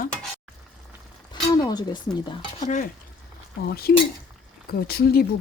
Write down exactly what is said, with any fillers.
파 넣어주겠습니다. 파를 어, 힘 그 줄기 부분